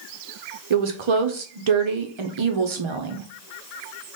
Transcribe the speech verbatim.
It was close, dirty, and evil-smelling.